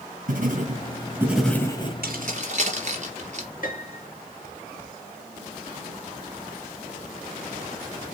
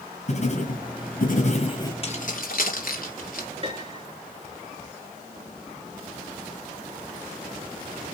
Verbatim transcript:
(no speech)